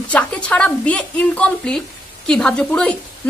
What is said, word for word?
যাকে ছাড়া বিয়ে ইনকমপ্লিট, কি ভাবছো পুরোহিত?